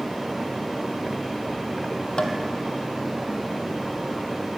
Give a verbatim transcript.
(no speech)